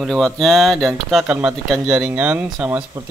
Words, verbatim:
rewardnya, dan kita akan matikan jaringan sama seperti